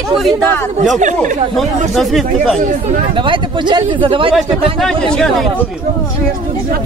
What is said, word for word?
Яку? Назвіть питання. Давайте по черзі задавайте питання.